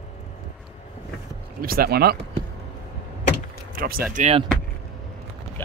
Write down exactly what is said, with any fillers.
Lifts that one up, drops that down.